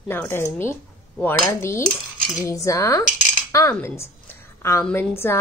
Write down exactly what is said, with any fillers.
Now tell me, what are these? These are almonds. Almonds are